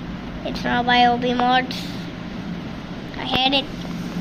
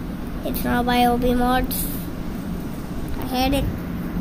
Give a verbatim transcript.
It's not by O B Mods. I had it.